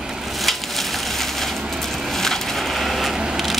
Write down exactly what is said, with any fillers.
(no speech)